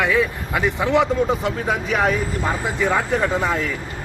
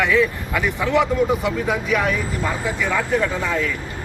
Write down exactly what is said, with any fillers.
आहे आणि सर्वात मोठं संविधान जे आहे ती भारताची राज्यघटना आहे।